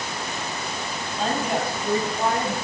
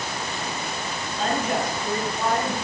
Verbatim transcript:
Unjust. The required